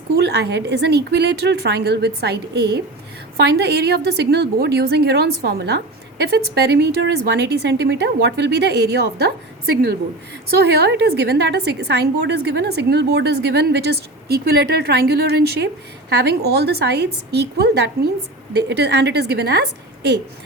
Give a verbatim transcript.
School ahead is an equilateral triangle with side A. Find the area of the signal board using Heron's formula. If its perimeter is one hundred eighty centimeter, what will be the area of the signal board? So here it is given that a sign board is given, a signal board is given, which is equilateral triangular in shape, having all the sides equal. That means they, it is, and it is given as A.